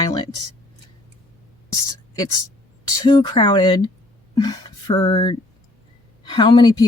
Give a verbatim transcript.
silent. It's, it's too crowded for how many people